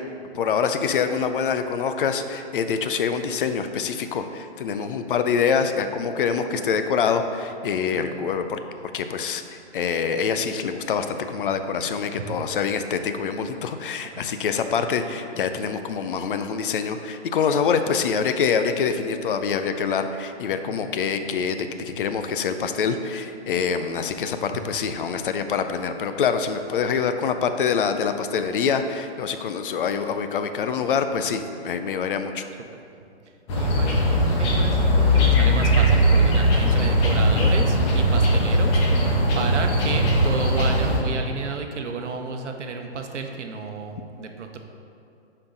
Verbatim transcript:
Por ahora sí que si hay alguna buena que conozcas, eh, de hecho si hay un diseño específico, tenemos un par de ideas de cómo queremos que esté decorado, eh, porque, porque pues eh, ella sí le gusta bastante como la decoración y que todo sea bien estético, bien bonito, así que esa parte ya tenemos como más o menos un diseño. Y con los sabores pues sí, habría que, habría que definir todavía, habría que hablar y ver como que, que, de, de qué queremos que sea el pastel, eh, así que esa parte pues sí, aún estaría para aprender. Pero claro, si me puedes ayudar con la parte de la, de la pastelería, o si con, a ubicar un lugar, pues sí, me, me ayudaría mucho. Sale más fácil coordinar entre decoradores y pasteleros para que todo vaya muy alineado y que luego no vamos a tener un pastel que no, de pronto